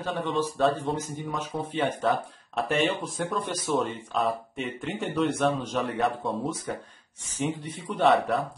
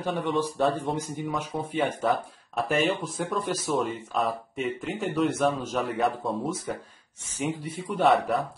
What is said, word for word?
na velocidade e vou me sentindo mais confiante, tá? Até eu, por ser professor e a ter trinta e dois anos já ligado com a música, sinto dificuldade, tá?